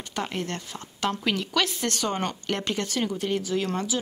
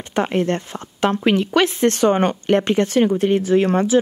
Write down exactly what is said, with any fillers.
ed è fatta. Quindi queste sono le applicazioni che utilizzo io maggiormente